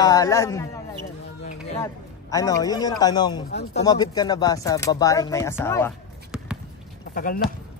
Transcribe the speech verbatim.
Alan. Ano, yun yung tanong. Kumabit ka na ba sa babaeng may asawa? Matagal na.